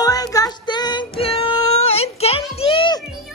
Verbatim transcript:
Oh my gosh, thank you. And candy.